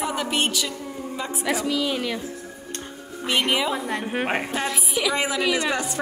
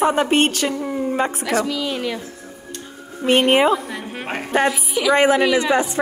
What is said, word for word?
On the beach in Mexico. That's me and you. Me and you? Mm-hmm. That's Raylan and his best friend.